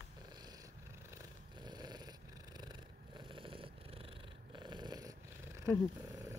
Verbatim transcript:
(no speech)